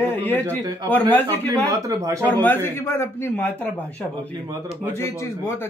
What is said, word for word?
ये चीज और मजे की बात और मजे की बात अपनी मातृभाषा बोली, मुझे ये चीज बहुत